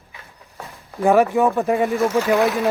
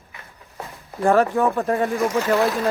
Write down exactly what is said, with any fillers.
घरात किंवा पत्र्याखाली रोपं ठेवायची नाही.